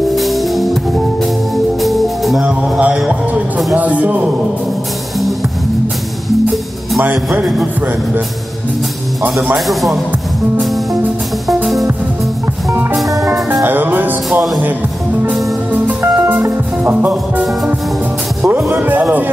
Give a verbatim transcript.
Now, I want to introduce to you my very good friend on the microphone. I always call him. Hello.